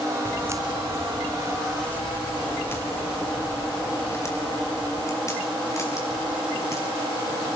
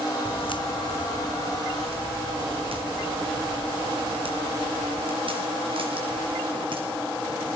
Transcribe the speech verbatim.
(no speech)